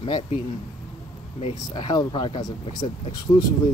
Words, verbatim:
Matt Beaton makes a hell of a podcast, like I said, exclusively